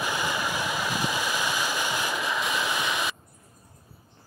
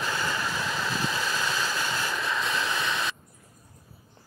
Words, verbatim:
(no speech)